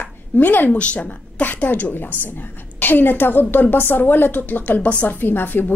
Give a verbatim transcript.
من المجتمع تحتاج إلى صناعة. حين تغض البصر ولا تطلق البصر فيما في